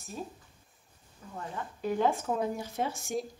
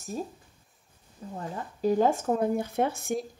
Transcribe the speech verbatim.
ici. Voilà. Et là, ce qu'on va venir faire, c'est